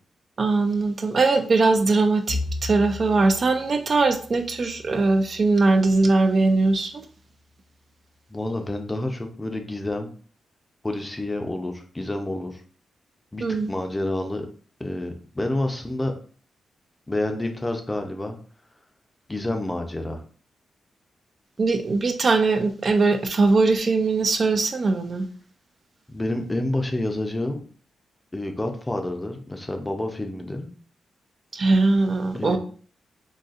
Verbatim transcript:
Anladım. Evet, biraz dramatik bir tarafı var. Sen ne tarz, ne tür e, filmler, diziler beğeniyorsun? Valla ben daha çok böyle gizem, polisiye olur, gizem olur. Bir tık Hı. maceralı. Ee, benim aslında beğendiğim tarz galiba gizem macera. Bir, bir tane e, böyle favori filmini söylesene bana. Benim en başa yazacağım e, Godfather'dır. Mesela baba filmidir. Ha, o E,